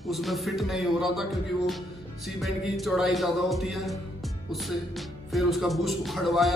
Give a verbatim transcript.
उसमें फिट नहीं हो रहा था क्योंकि वो सीमेंट की चौड़ाई ज़्यादा होती है उससे। फिर उसका बुश उखड़वाया